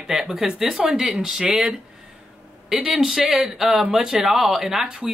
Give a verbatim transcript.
that, because this one didn't shed. It didn't shed uh, much at all, and I tweeted